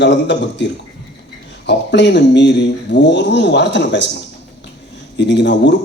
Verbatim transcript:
கலந்த பக்தி இருக்கும். அப்படியே நான் மீறி ஒரு வார்த்தை நான் பேசணும். இன்றைக்கி நான் ஒரு